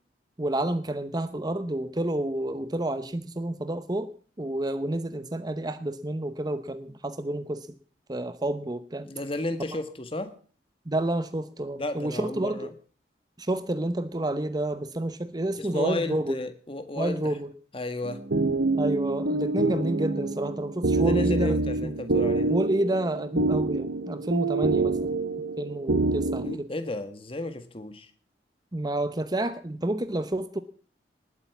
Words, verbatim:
والعالم كان انتهى في الأرض، وطلعوا وطلعوا عايشين في سفن فضاء فوق، و- ونزل إنسان آلي أحدث منه وكده، وكان حصل بينهم قصة آه، حب وبتاع. ده ده اللي انت طبعا شفته صح؟ ده اللي أنا شفته، لا ده انا وشفت اول برضه. مره. شفت اللي أنت بتقول عليه ده، بس أنا مش فاكر إيه اسمه، ذا اسمه وايلد وايلد. روبوت. وايلد وايلد ح- روبوت. ايوه. أيوه الاتنين جامدين جدا الصراحة. أنا مشفتش ده ده وول إي نزل ده، بس امتى اللي انت بتقول عليه وول ده؟ إي ده قديم أوي يعني ألفين وتمانية مثلا، ألفين وتسعة كده. ايه ده ازاي ما شفتوش؟ ما هو تلاقيك انت ممكن لو شفته